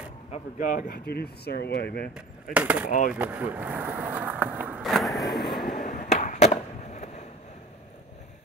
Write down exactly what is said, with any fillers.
I forgot I gotta do these a certain way, man. I do a couple ollies real quick.